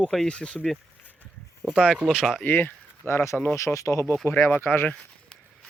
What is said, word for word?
Рухається собі, ну так як лоша. І зараз, ну що з того боку грива каже?